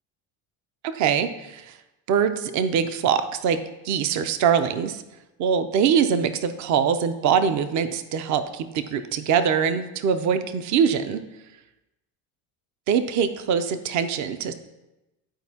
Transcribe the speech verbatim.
Okay. Birds in big flocks, like geese or starlings, well, they use a mix of calls and body movements to help keep the group together and to avoid confusion. They pay close attention to